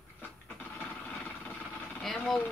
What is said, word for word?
And we'll